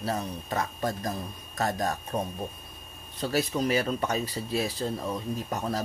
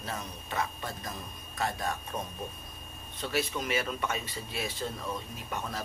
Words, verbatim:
ng trackpad ng kada Chromebook. So guys, kung meron pa kayong suggestion o hindi pa ako na